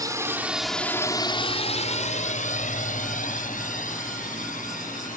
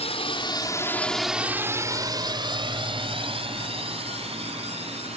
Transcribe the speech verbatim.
(no speech)